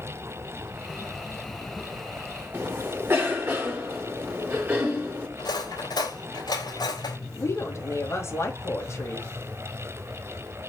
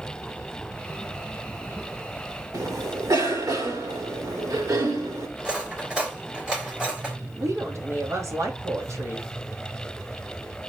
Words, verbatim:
We don't any of us like poetry.